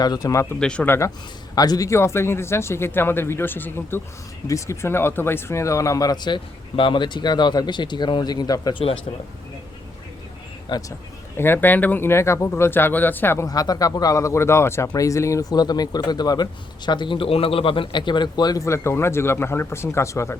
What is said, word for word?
Charge হচ্ছে মাত্র দেড়শো টাকা। আর যদি কেউ অফলাইন নিতে চান সেক্ষেত্রে আমাদের ভিডিও শেষে কিন্তু ডিসক্রিপশনে অথবা স্ক্রিনে দেওয়া নাম্বার আছে বা আমাদের ঠিকানা দেওয়া থাকবে, সেই ঠিকানা অনুযায়ী কিন্তু আপনারা চলে আসতে পারেন। আচ্ছা, এখানে প্যান্ট এবং ইনারের কাপড় টোটাল চার গজ আছে এবং হাতার কাপড় আলাদা করে দেওয়া আছে। আপনারা ইজিলি কিন্তু ফুল হাতা মেক করে ফেলতে পারবেন। সাথে কিন্তু ওড়নাগুলো পাবেন একেবারে কোয়ালিটিফুল একটা ওড়না, যেগুলো আপনার হান্ড্রেড পার্সেন্ট কাজ করা থাকবে।